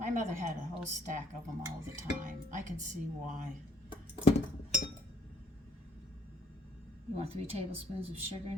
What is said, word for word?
My mother had a whole stack of them all the time. I can see why. You want three tablespoons of sugar